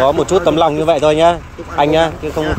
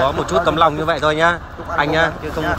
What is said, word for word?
Có một chút tấm lòng như vậy thôi nhá anh nhá, chứ không